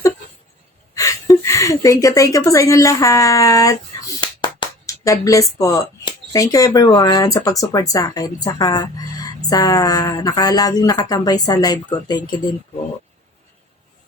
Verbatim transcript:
Thank you, thank you po sa inyong lahat. God bless po. Thank you everyone sa pag-support sa akin. Saka sa nakalaging nakatambay sa live ko. Thank you din po.